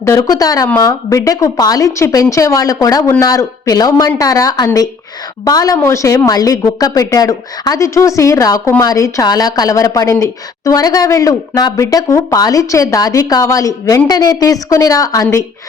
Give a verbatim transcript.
దొరుకుతారమ్మా, బిడ్డకు పాలిచ్చి పెంచేవాళ్లు కూడా ఉన్నారు, పిలవమంటారా అంది. బాలమోషే మళ్ళీ గుక్క పెట్టాడు. అది చూసి రాకుమారి చాలా కలవరపడింది. త్వరగా వెళ్ళు, నా బిడ్డకు పాలిచ్చే దాది కావాలి, వెంటనే తీసుకునిరా అంది.